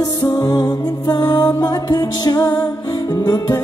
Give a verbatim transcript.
song and found my picture in the